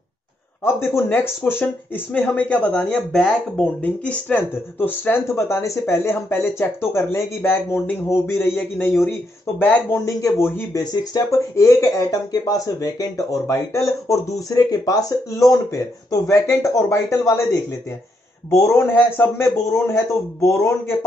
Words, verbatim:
अब देखो next question, इसमें हमें क्या बतानी है, बैक बॉन्डिंग की स्ट्रेंथ। तो स्ट्रेंथ बताने से पहले हम पहले चेक तो कर लें कि बैक बॉन्डिंग हो भी रही है कि नहीं हो रही। तो बैक बॉन्डिंग के वही बेसिक स्टेप, एक एटम के पास वैकेंट ऑर्बिटल और दूसरे के पास लोन पेयर। तो वैकेंट ऑर्बिटल वाले देख लेते हैं। बोरोन है, सब में बोरोन है, तो बोरोन के